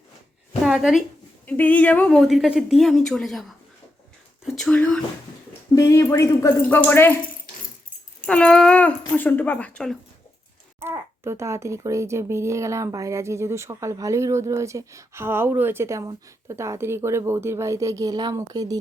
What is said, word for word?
তাড়াতাড়ি বেরিয়ে যাব, বৌদির কাছে দিয়ে আমি চলে যাব। তো চলুন বেরিয়ে পড়ি দুগ্গা দুগ্গা করে। চলো সন্টু বাবা চলো। তো তাড়াতাড়ি করে এই যে বেরিয়ে গেলাম বাইরে। আজকে যেহেতু সকাল ভালোই রোদ রয়েছে, হাওয়াও রয়েছে তেমন, তো তাড়াতাড়ি করে বৌদির বাড়িতে গেলাম, ওকে